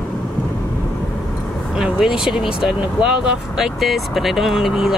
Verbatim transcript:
And I really shouldn't be starting a vlog off like this, but I don't want to be like